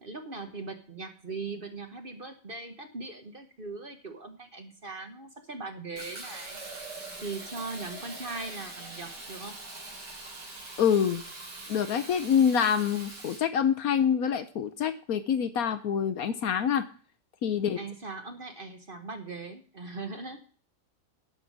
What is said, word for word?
Lúc nào thì bật nhạc gì, bật nhạc Happy Birthday, tắt điện các thứ rồi, kiểu, âm thanh ánh sáng, sắp xếp bàn ghế này, thì cho nhóm con trai làm nhỉ, được không? Ừ, được đấy. Thế làm phụ trách âm thanh với lại phụ trách về cái gì ta? Về ánh sáng à? Thì để Ánh sáng, âm thanh, ánh sáng bàn ghế.